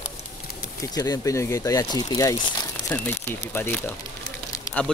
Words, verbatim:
Chichiryo yung Pinoy dito. Ayan, chippy guys. May chippy pa dito. Abot